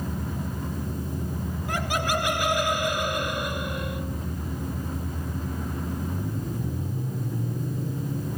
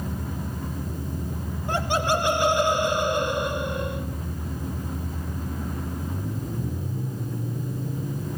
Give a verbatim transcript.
(no speech)